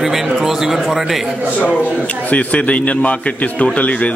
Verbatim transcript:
remain closed even for a day. So you say the Indian market is totally